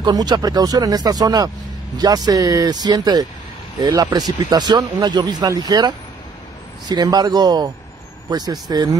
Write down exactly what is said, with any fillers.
Con mucha precaución, en esta zona ya se siente eh, la precipitación, una llovizna ligera, sin embargo, pues este...